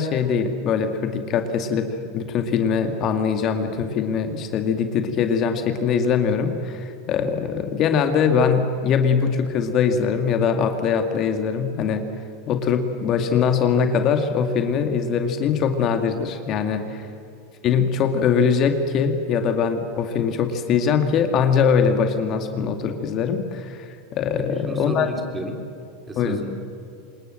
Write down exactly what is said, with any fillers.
Şey değil, böyle pür dikkat kesilip bütün filmi anlayacağım, bütün filmi işte didik didik edeceğim şeklinde izlemiyorum. Ee, genelde ben ya bir buçuk hızda izlerim ya da atlaya atlaya izlerim. Hani oturup başından sonuna kadar o filmi izlemişliğim çok nadirdir. Yani film çok övülecek ki ya da ben o filmi çok isteyeceğim ki anca öyle başından sonuna oturup izlerim. Peki Ee, şunu Onlar sormak istiyorum. E, Buyurun. Sözünü.